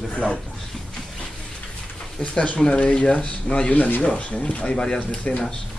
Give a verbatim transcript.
de flautas. Esta es una de ellas, no hay una ni dos, ¿eh? Hay varias decenas.